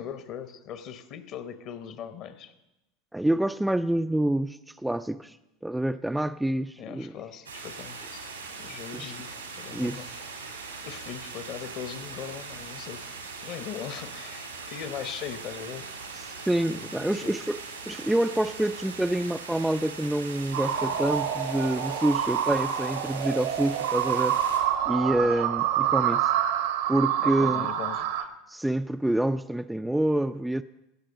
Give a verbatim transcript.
Vamos ver. É os teus favoritos ou daqueles normais? Eu gosto mais dos, dos, dos clássicos. Estás a ver? Temakis. É, os clássicos, patentes. Isso. Os fritos, por acaso, aqueles normais, não sei. Não ainda lá. Fica mais cheio, estás a ver? Sim. Os, os, os, eu olho para os fritos um bocadinho para a malta que não gosta tanto de, de sushi. Eu tenho-se a introduzir ao sushi, estás a ver? E, uh, e come isso. Porque... Sim, porque alguns também têm ovo e